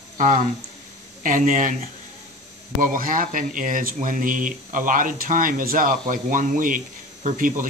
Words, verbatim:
Um, and then what will happen is when the allotted time is up, like one week, for people to